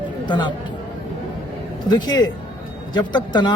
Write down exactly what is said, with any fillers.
तनाव की। तो देखिए, जब तक तनाव